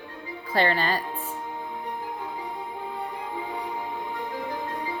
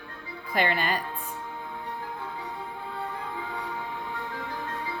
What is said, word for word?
clarinets.